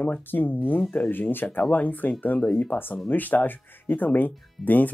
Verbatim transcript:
que muita gente acaba enfrentando aí, passando no estágio e também dentro